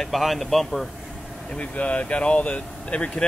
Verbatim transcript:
behind the bumper, and we've uh, got all the every connection